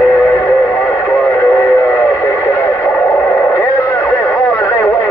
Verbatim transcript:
Get him as far as they wait.